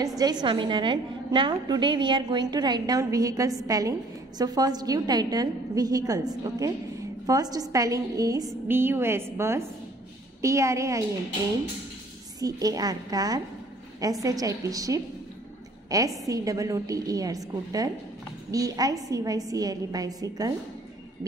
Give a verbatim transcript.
Jai Swaminarayan. Now today we are going to write down vehicle spelling. So first give title vehicles. Okay. First spelling is B U S bus, T R A I N train, C A R car, S H I P ship, S C O O T E R scooter, B I C Y C L E bicycle,